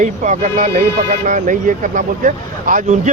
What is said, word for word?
नहीं पकड़ना नहीं पकड़ना नहीं ये करना बोल के आज उनके